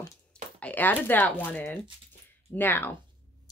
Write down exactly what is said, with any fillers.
I added that one in. Now,